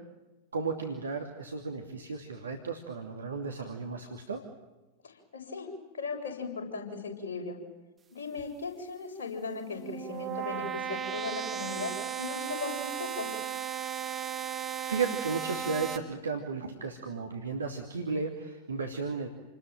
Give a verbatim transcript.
cómo equilibrar esos beneficios y retos para lograr un desarrollo más justo? Sí, creo que es importante ese equilibrio. Dime, ¿qué acciones ayudan a que el crecimiento beneficie a toda la comunidad y no solo a unos pocos? Fíjate que muchas ciudades aplican políticas como vivienda asequible, inversión en